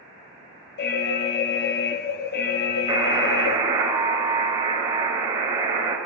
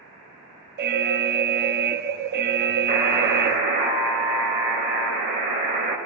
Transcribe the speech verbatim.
(no speech)